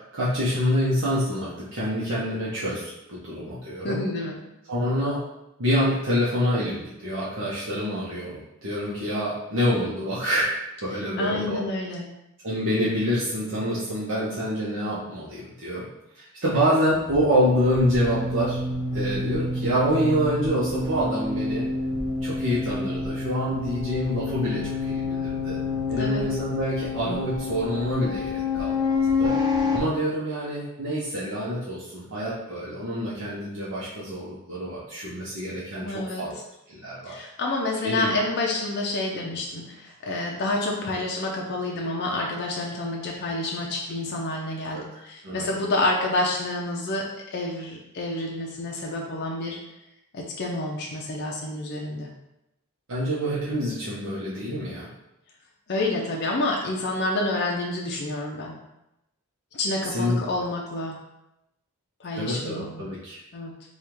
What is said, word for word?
Kaç yaşında insansın artık, kendi kendine çöz bu durumu diyorum. Değil mi? Sonra bir an telefona elim gidiyor, arkadaşlarım arıyor. Diyorum ki ya ne oldu bak böyle böyle Aynen oldu. öyle. Sen beni bilirsin, tanırsın, ben sence ne yapmalıyım diyorum. İşte bazen o aldığım cevaplar, eee, diyorum ki ya on yıl önce olsa bu adam beni çok iyi tanırdı. Şu an diyeceğim lafı bile çok iyi bilirdi. Benim o Evet. insanı belki arayıp sormama bile gerek kalmazdı. Ama diyorum yani neyse lanet olsun hayat böyle. Onun da kendince başka zorlukları var. Düşünmesi gereken çok Evet. fazla şeyler var. Ama mesela Benim en başında şey demiştin, eee, daha çok paylaşıma kapalıydım ama arkadaşlarımı tanıdıkça paylaşıma açık bir insan hâline geldim. Evet, evet. Mesela bu da arkadaşlığınızı evr evrilmesine sebep olan bir etken olmuş mesela senin üzerinde. Bence bu hepimiz için böyle değil mi ya? Öyle tabii ama insanlardan öğrendiğimizi düşünüyorum ben. İçine kapanık Kesinlikle. olmakla Evet, evet, paylaşımla. tabii ki. Evet.